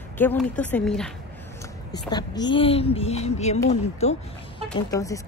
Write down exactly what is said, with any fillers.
Qué bonito se mira. Está bien, bien, bien bonito. Entonces,